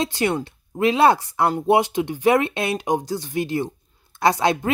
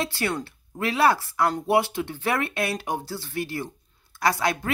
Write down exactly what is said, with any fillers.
Stay tuned, relax and watch to the very end of this video as I bring